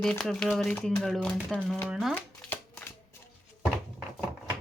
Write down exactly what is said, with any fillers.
ಇದೇ ಫೆಬ್ರವರಿ ತಿಂಗಳು ಅಂತ ನೋಡೋಣ.